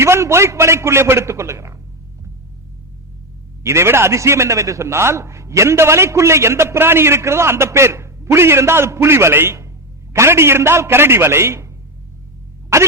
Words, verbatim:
இவன் போய் வலைக்குள்ளே படுத்துக் கொள்ளுகிறான். இதை விட அதிசயம் என்னவென்று சொன்னால், எந்த வலைக்குள்ளே எந்த பிராணி இருக்கிறதோ அந்த பேர். புலி இருந்தால் அது புலி வலை, கரடி இருந்தால் கரடி வலை,